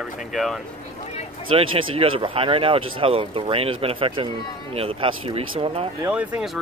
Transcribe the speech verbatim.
everything going. Is there any chance that you guys are behind right now, just how the, the rain has been affecting, you know, the past few weeks and whatnot? The only thing is we're